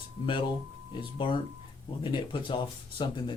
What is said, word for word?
metal is burnt, well then it puts off something that